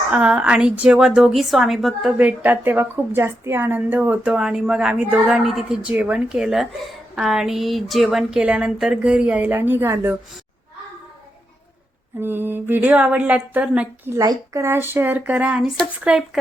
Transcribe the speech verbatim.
आणि जेव्हा दोघी स्वामी भक्त भेटतात तेव्हा खूप जास्ती आनंद होतो. आणि मग आम्ही दोघांनी तिथे जेवण केलं आणि जेवण केल्यानंतर घरी यायला निघालो. आणि व्हिडिओ आवडला तर नक्की लाईक करा, शेअर करा आणि सबस्क्राईब करा.